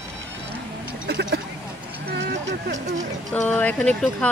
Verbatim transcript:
তো এখন একটু খাওয়া